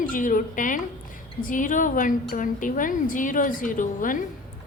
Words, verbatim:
zero ten zero one twenty-one zero zero one